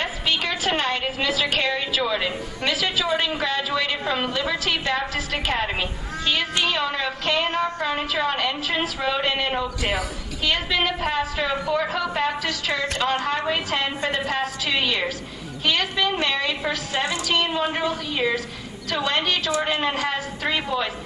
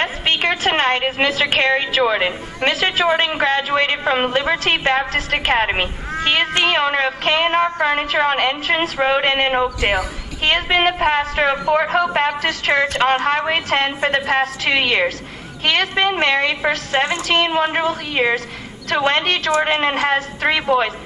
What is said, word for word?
Guest speaker tonight is Mister Kerry Jordan. Mister Jordan graduated from Liberty Baptist Academy. He is the owner of K and R Furniture on Entrance Road and in Oakdale. He has been the pastor of Fort Hope Baptist Church on Highway ten for the past two years. He has been married for seventeen wonderful years to Wendy Jordan and has three boys.